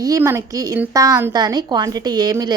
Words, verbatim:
ఈ మనకి ఇంత అంత అని క్వాంటిటీ ఏమీ లేదు.